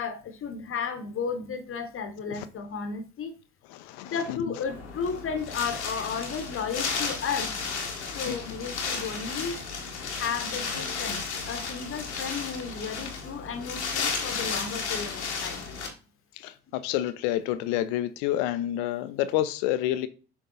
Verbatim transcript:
uh, should have both the trust as well as the honesty. The true, uh, true friends are, are always loyal to us, so we should only have the true friends. A single friend who is very true and who stays for the longer period of time. Absolutely, I totally agree with you, and uh, that was uh, really